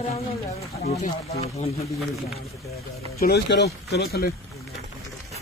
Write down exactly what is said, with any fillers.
ਚਲੋ ਜੀ, ਚਲੋ ਚਲੋ ਥੱਲੇ।